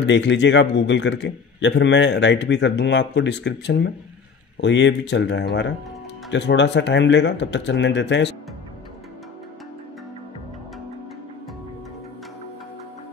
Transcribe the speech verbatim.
देख लीजिएगा आप गूगल करके, या फिर मैं राइट भी कर दूंगा आपको डिस्क्रिप्शन में। और ये भी चल रहा है हमारा, तो थोड़ा सा टाइम लेगा, तब तक चलने देते हैं।